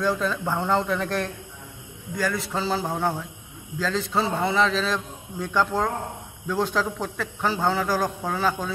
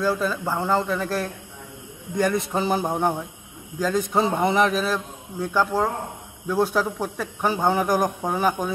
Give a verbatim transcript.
ভাওনাও তেনেকৈ বিয়াল্লিছখনমান ভাওনা হয়। বিয়াল্লিছখন ভাওনাৰ যেনে মেকআপৰ ব্যৱস্থাটো প্ৰত্যেকখন ভাওনাতে অলপ সলনা সলনি